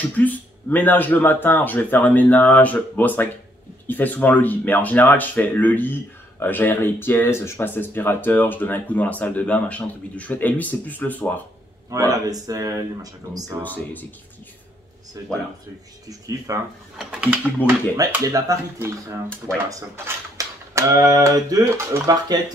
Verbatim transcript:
Je suis plus ménage le matin, je vais faire un ménage. Bon, c'est vrai qu'il fait souvent le lit, mais en général, je fais le lit, euh, j'aère les pièces, je passe l'aspirateur, je donne un coup dans la salle de bain, machin, truc bidou chouette. Et lui, c'est plus le soir. Ouais, voilà. La vaisselle, les machins comme Donc, ça. Donc, euh, c'est kiff kiff. C'est voilà. kiff kiff, hein. Kiff kiff bourriquet. Ouais, il y a de la parité, hein, ouais. Euh, deux barquettes